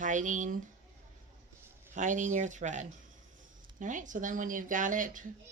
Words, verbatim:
hiding, hiding your thread. All right, so then when you've got it